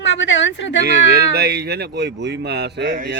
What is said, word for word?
માં બધા અંધશ્રદ્ધામાં વેલબાઈ છે ને કોઈ ભૂઈમાં હશે